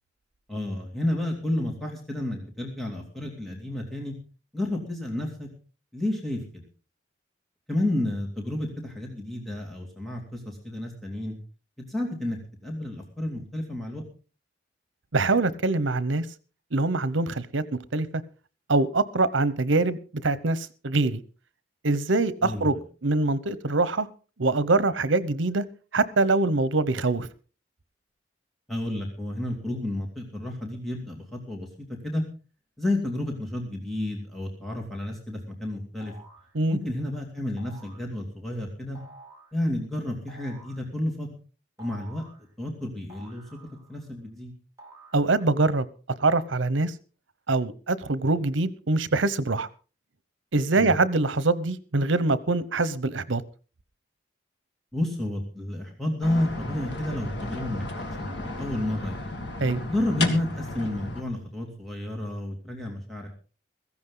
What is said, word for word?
آه، هنا بقى كل ما تلاحظ كده إنك بترجع لأفكارك القديمة تاني، جرّب تسأل نفسك ليه شايف كده؟ كمان آه، تجربة كده حاجات جديدة أو سماع قصص كده ناس تانيين، بتساعدك إنك تتقبل الأفكار المختلفة مع الوقت. باحاول أتكلّم مع الناس اللي هم عندهم خلفيات مختلفة أو أقرأ عن تجارب بتاعة ناس غيري. إزاي أخرج أيوه. من منطقة الراحة وأجرّب حاجات جديدة حتى لو الموضوع بيخوّف؟ هاقول لك، هو هنا الخروج من منطقة الراحة دي بيبدأ بخطوة بسيطة كده، زي تجربة نشاط جديد أو التعرف على ناس كده في مكان مختلف. إمم. ممكن هنا بقى تعمل لنفسك جدول صغير كده، يعني تجرب فيه حاجة جديدة كل فترة، ومع الوقت التوتر بيقل وثقتك في نفسك بتزيد. أوقات باجرّب أتعرّف على ناس أو أدخل group جديد ومش باحس براحة. إزاي إمم. أعدّي اللحظات دي من غير ما أكون حاسس بالإحباط؟ بُص، هو الإحباط ده طبيعي كده لو التجربة ما نفعتش معاك أول مرة يعني. أيوه. جرب هنا بقى تقسم الموضوع لخطوات صغيرة وتراجع مشاعرك.